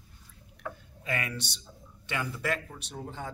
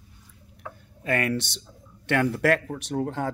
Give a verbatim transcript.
And down the back where it's a little bit hard